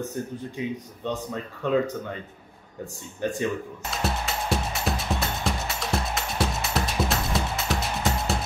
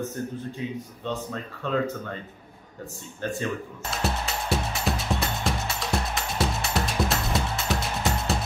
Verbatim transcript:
Let's see, do change thus my color tonight. Let's see. Let's see how it goes.